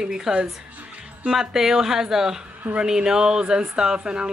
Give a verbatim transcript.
because Mateo has a runny nose and stuff, and I'm